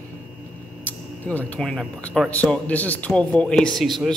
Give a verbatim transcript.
I think it was like twenty-nine bucks. All right, so this is twelve volt A C. So this